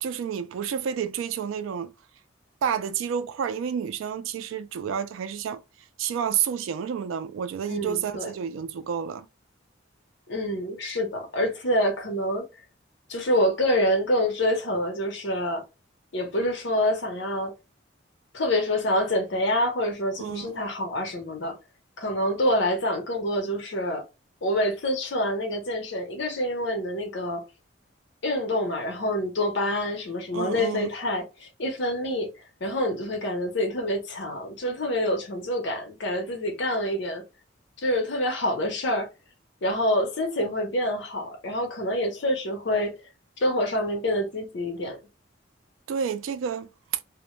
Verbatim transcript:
就是你不是非得追求那种大的肌肉块儿，因为女生其实主要还是想希望塑形什么的，我觉得一周嗯，对。三次就已经足够了。嗯，是的，而且可能就是我个人更追求的就是，也不是说想要，特别说想要减肥呀，或者说就是身嗯材好啊什么的，可能对我来讲更多的就是我每次去完那个健身，一个是因为你的那个运动嘛，然后你多巴胺什么什么内啡嗯嗯肽一分泌，然后你就会感觉自己特别强，就是特别有成就感，感觉自己干了一点就是特别好的事儿。然后心情会变好，然后可能也确实会生活上面变得积极一点。对，这个。